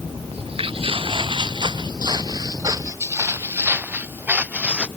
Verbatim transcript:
(no speech)